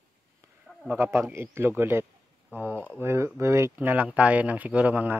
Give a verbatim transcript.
makapag-itlog ulit. O, wait na lang tayo ng siguro mga